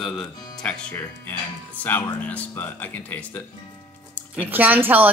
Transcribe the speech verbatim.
the texture and sourness, but I can taste it. You can tell